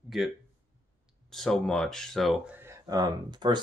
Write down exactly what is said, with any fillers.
get so much. So um, first